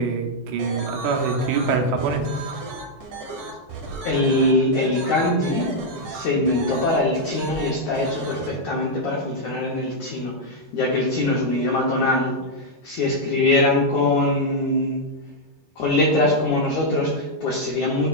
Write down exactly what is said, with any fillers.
que, que acabas de escribir para el japonés? El, el kanji se inventó para el chino y está hecho perfectamente para funcionar en el chino, ya que el chino es un idioma tonal. Si escribieran con, con letras como nosotros, pues sería muy